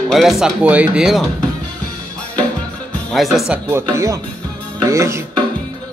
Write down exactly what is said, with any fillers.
Olha essa cor aí dele, ó. Mais essa cor aqui, ó. Verde.